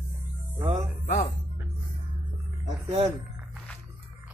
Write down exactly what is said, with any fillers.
Roll. Bang. Action.